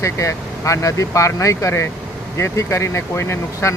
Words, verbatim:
છે કે આ નદી પાર નહીં કરે, જેથી કરીને કોઈને નુકસાન